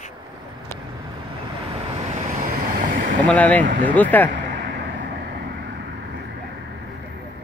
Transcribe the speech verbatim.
¿Cómo la ven? ¿Les gusta?